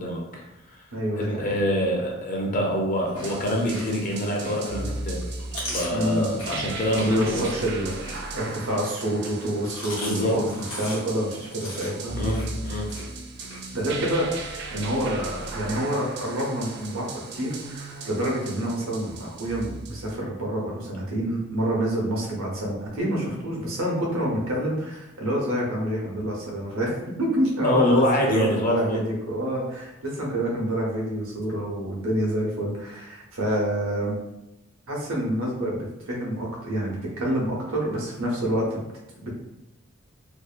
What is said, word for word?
قدامك. ايوه ان آه، انت هو هو كمان بيديك كأن انا قاعد في الكتاب، فعشان كده ما انا بيوصلش ارتفاع الصوت وطول الصوت بالظبط والكلام ده كله مفيش فرق. ده غير كده ان هو يعني هو قربنا من بعض كتير لدرجه ان انا مثلا اخويا مسافر بره بقاله سنتين، مره نزل مصر بعد سنتين ما شفتوش، بس انا من كتر ما بنتكلم اللي هو ازيك عامل ايه الحمد لله على السلامه، فاهم؟ اه اللي هو عادي يعني ولا عادي اه لسه مكلمك امبارح فيديو صوره والدنيا زي الفل. ف حاسس ان الناس بقت بتتفهم اكتر، يعني بتتكلم اكتر، بس في نفس الوقت بت... بت...